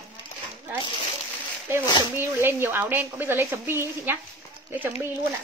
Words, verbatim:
Đấy. Đây là một chấm bi luôn, lên nhiều áo đen, có bây giờ lên chấm bi ấy chị nhá. Lên chấm bi luôn ạ.